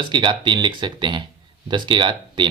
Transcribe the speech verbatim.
दस की घात तीन लिख सकते हैं, दस की घात तीन।